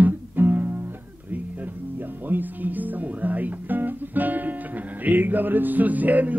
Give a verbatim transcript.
Приходит японский самурай и говорит всю землю